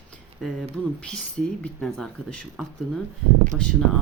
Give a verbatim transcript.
Bunun pisliği bitmez arkadaşım. Aklını başına al.